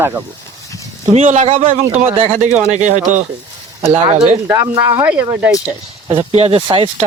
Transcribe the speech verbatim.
লাগাবো, তুমিও লাগাবো এবং তোমার দেখা দেখি অনেকেই হয়তো লাগাবে, দাম না হয় এবার ডাই শেষ। আচ্ছা, পেঁয়াজের সাইজটা